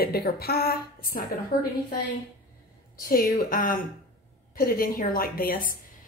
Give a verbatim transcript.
A bigger pie. It's not going to hurt anything to um, put it in here like this.